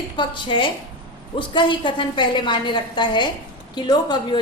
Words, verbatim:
पक्ष है उसका ही कथन पहले मान्य रखता है कि लोक अभियोजन